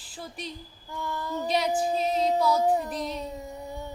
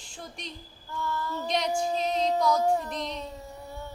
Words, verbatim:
সতী গেছে পথ দিয়ে